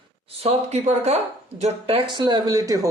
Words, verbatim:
shopkeeper का जो tax liability हो